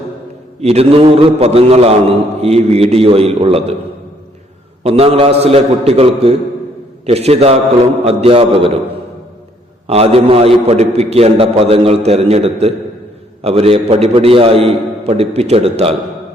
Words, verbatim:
ഇരുന്നൂറ് പദങ്ങളാണ് ഈ വീഡിയോയിൽ ഉള്ളത്. ഒന്നാം ക്ലാസ്സിലെ കുട്ടികൾക്ക് രക്ഷിതാക്കളും അധ്യാപകരും ആദ്യമായി പഠിപ്പിക്കേണ്ട പദങ്ങൾ തിരഞ്ഞെടുത്ത് അവരെ പടിപടിയായി പഠിപ്പിച്ചെടുത്താൽ